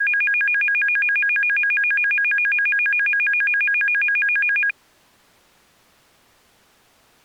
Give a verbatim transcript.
(no speech)